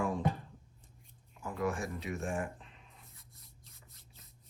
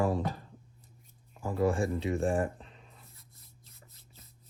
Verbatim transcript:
Um, I'll go ahead and do that.